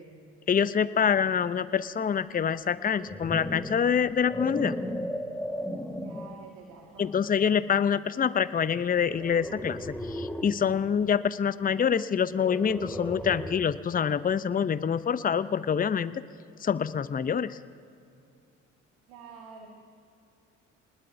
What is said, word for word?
Ellos le pagan a una persona que va a esa cancha, como la cancha de, de la comunidad. Ya, ya, ya, ya. Entonces ellos le pagan a una persona para que vayan y le dé y le dé esa clase. Y son ya personas mayores y los movimientos son muy tranquilos. Tú sabes, no pueden ser movimientos muy forzados porque obviamente son personas mayores. Claro.